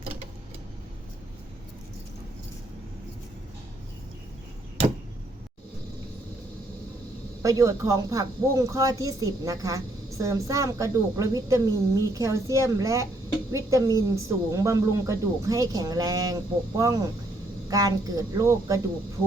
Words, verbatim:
ประโยชน์ของผักบุ้งข้อที่สิบนะคะเสริมสร้างกระดูกและวิตามินมีแคลเซียมและวิตามินสูงบำรุงกระดูกให้แข็งแรงปกป้องการเกิดโรคกระดูกพรุน